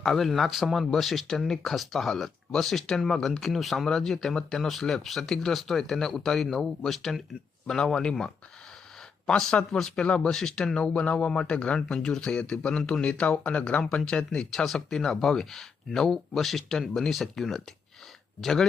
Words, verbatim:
આવેલ નાક સમાન બસ સ્ટેન્ડની ખસ્તા હાલત. બસ સ્ટેન્ડમાં ગંદકીનું સામ્રાજ્ય તેમજ તેનો સ્લેબ ક્ષતિગ્રસ્ત હોય તેને ઉતારી નવું બસ સ્ટેન્ડ બનાવવાની માંગ. પાંચ સાત વર્ષ પહેલાં બસ સ્ટેન્ડ નવું બનાવવા માટે ગ્રાન્ટ મંજૂર થઈ હતી, પરંતુ નેતાઓ અને ગ્રામ પંચાયતની ઈચ્છાશક્તિના અભાવે નવું બસ સ્ટેન્ડ બની શક્યું નથી. ઝઘડિયા